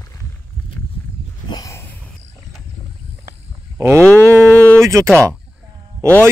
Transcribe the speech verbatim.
오, 좋다. 오,